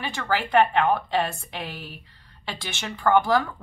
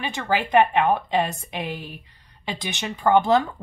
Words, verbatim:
I wanted to write that out as a addition problem